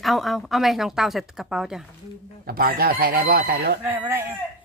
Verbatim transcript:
เอาเอาเอาไหมน้องเต้าใส่กระเป๋าจ้ะกระเป๋าเจ้าใส่ได้บ่ใส่รถได้บ่ได้